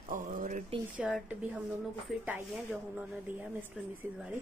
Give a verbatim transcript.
और T shirt भी हम दोनों को फिट आई है जो उन्होंने दिया मिस्टर मिसिज वाली।